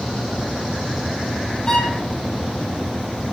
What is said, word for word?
(no speech)